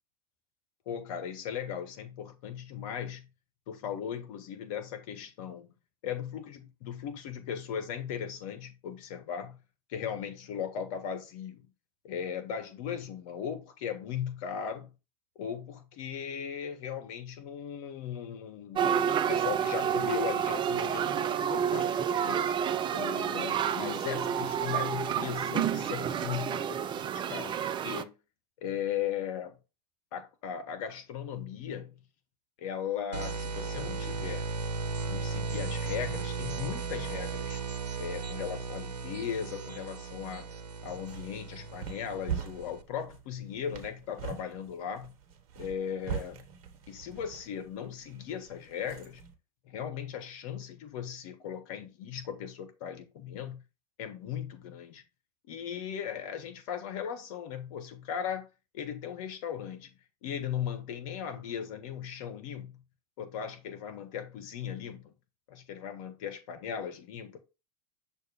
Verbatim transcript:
Pô, cara, isso é legal, isso é importante demais. Tu falou, inclusive, dessa questão é do fluxo de, do fluxo de pessoas. É interessante observar que realmente se o local está vazio, é, das duas, uma, ou porque é muito caro, ou porque realmente não, não- o pessoal que já comeu ali. Mas essa questão da influência é muito importante, cara, porque é, a, a- a gastronomia, ela, se você não tiver, não seguir as regras, tem muitas regras é, com relação à limpeza, com relação a- ao ambiente, às panelas, o- ao próprio cozinheiro, né, que está trabalhando lá. É, e se você não seguir essas regras, realmente a chance de você colocar em risco a pessoa que está ali comendo é muito grande. E é, a gente faz uma relação, né? Pô, se o cara ele tem um restaurante e ele não mantém nem a mesa, nem o chão limpo, pô, tu acha que ele vai manter a cozinha limpa? Acho que ele vai manter as panelas limpas?